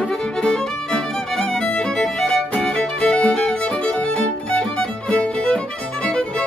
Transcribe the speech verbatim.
(no speech)